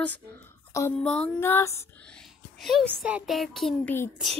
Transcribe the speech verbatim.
Among Us? Who said there can be two?